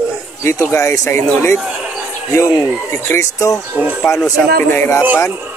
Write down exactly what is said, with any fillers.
dito guys sa Inulit, yung kay Kristo, kung paano sa pinahirapan.